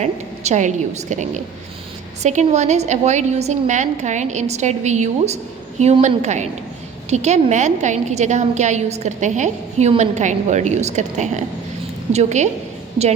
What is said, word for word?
And child use करेंगे. Second one is avoid using man kind, instead we use human kind. ठीक है, man kind की जगह हम क्या यूज़ करते हैं, ह्यूमन काइंड वर्ड यूज़ करते हैं, जो कि